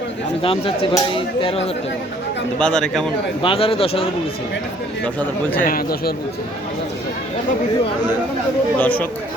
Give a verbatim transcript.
আমি দাম চাচ্ছি ভাই তেরো হাজার টাকা। কিন্তু বাজারে কেমন? বাজারে দশ হাজার বলছে। দশ হাজার বলছে? হ্যাঁ দশ হাজার বলছে। দর্শক